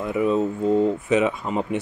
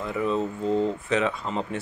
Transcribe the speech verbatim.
और वो फिर हम अपने